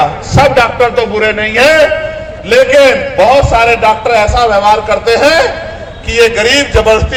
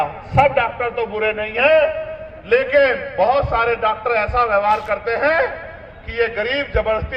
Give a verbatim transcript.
सब डॉक्टर तो बुरे नहीं हैं, लेकिन बहुत सारे डॉक्टर ऐसा व्यवहार करते हैं कि ये गरीब जबरदस्ती